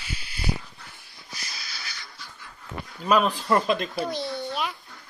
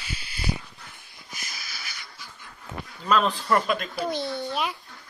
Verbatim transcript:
今のその場でこう。